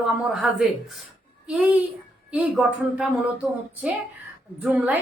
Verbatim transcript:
আমর হাজির, এই এই গঠনটা মূলত হচ্ছে জুমলায়